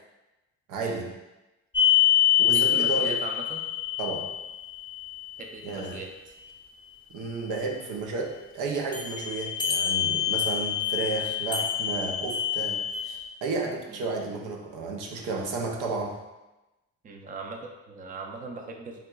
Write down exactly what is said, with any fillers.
عادي، وبالذات الإضاءة. تمثيليات عامة؟ طبعا. تحب يعني التمثيليات؟ مم، بحب في المشويات أي حاجة في المشويات، يعني مثلا فراخ، لحمة، كفتة، أي حاجة بتتشوي عادي ممكن أكل، ما عنديش مشكلة. سمك طبعا. مم، أنا عامة أنا عامة بحب